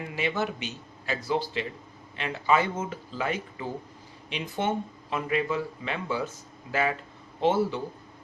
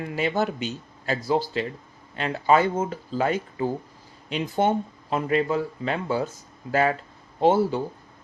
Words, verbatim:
never be exhausted, and I would like to inform honorable members that although